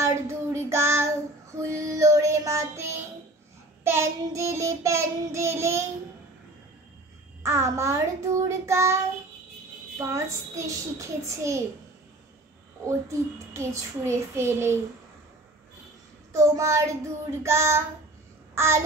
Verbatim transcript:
আর দুর্গা হুল্লোড়ে মাতে প্যান্ডেলে প্যান্ডেলে, আমার দুর্গা বাঁচতে শিখেছে অতীতকে ছুঁড়ে ফেলে। তোমার দুর্গা আলো